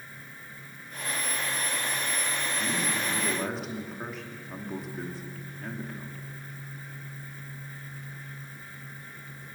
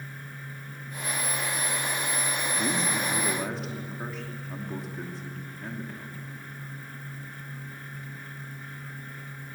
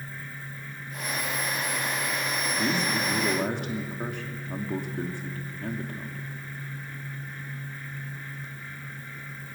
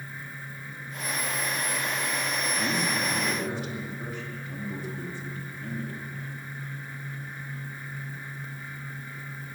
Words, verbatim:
These can leave a lasting impression on both density and the tone.